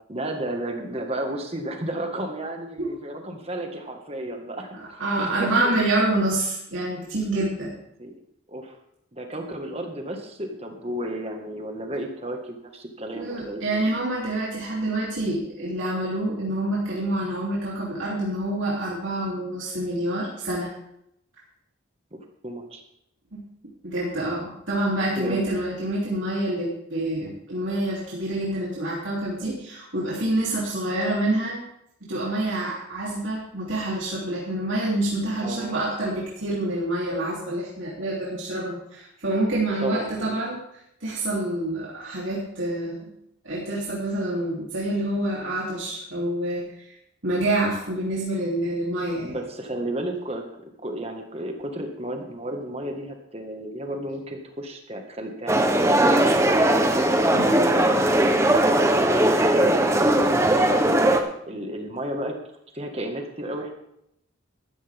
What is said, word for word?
ده ده ده, ده بقى بصي ده ده رقم يعني رقم فلكي حرفيا بقى. اه أربعة مليار ونص يعني كتير جدا. اوف، ده كوكب الأرض بس؟ طب هو يعني ولا باقي الكواكب نفس الكلام ولا ايه؟ يعني هما دلوقتي لحد دلوقتي اللي عملوه ان هما اتكلموا عن عمر كوكب الأرض ان هو أربعة ونص مليار سنة. اوف تو ماتش. بجد اه طبعا بقى كمية ال- كمية المية اللي ب- المية الكبيرة جدا اللي بتبقى على الكوكب دي، ويبقى فيه نسب صغيرة منها بتبقى مية ع- عذبة متاحة للشرب، لكن المية اللي مش متاحة للشرب اه أكتر بكتير من المية العذبة اللي احنا نقدر نشربها. فممكن مع الوقت طبعا. طبعا تحصل حاجات، آه، تحصل مثلا زي اللي هو عطش أو مجاعة بالنسبة لل- للمية يعني. بس خلي بالك ك- ك- يعني ك- كترة مواد موارد المية دي هت ليها برضو ممكن تخش تع- تخل... تعمل حاجات ال- المية بقى فيها كائنات كتير قوي